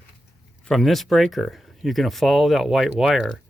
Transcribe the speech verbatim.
From this breaker, you're going to follow that white wire